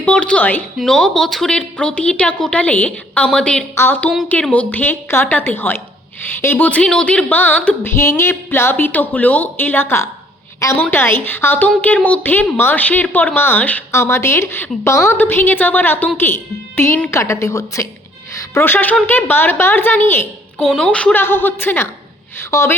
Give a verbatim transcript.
বিপর্যয় ন বছরের প্রতিটা কোটালে আমাদের আতঙ্কের মধ্যে কাটাতে হয়। এই বুঝি নদীর বাঁধ ভেঙে প্লাবিত হলো এলাকা, এমনটাই আতঙ্কের মধ্যে মাসের পর মাস আমাদের বাঁধ ভেঙে যাওয়ার আতঙ্কে দিন কাটাতে হচ্ছে। প্রশাসনকে বারবার জানিয়ে কোনো সুরাহা হচ্ছে না।